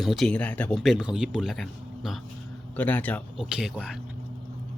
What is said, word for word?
ของจีนก็ได้แต่ผมเปลี่ยนเป็นของญี่ปุ่นแล้วกันเนาะก็น่าจะโอเคกว่า